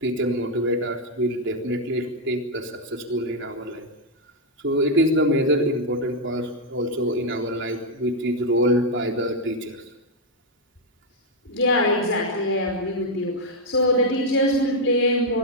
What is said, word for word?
teacher motivate us, we'll definitely take the successful in our life. So it is the major important part also in our life, which is role by the teachers. Yeah, exactly. I agree with you. So the teachers will play important